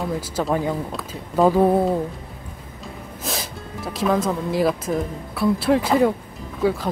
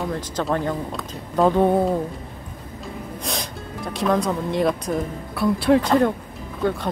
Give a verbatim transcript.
마음을 진짜 많이 한 것 같아요. 나도 진짜 김한선 언니 같은 강철 체력을 가지고